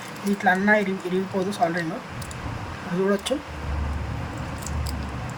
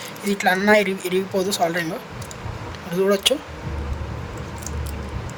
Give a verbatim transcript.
ఇది ఇట్లా అన్నా ఇరిగి ఇరిగిపోదు సాల్డరింగ్ చూడవచ్చు.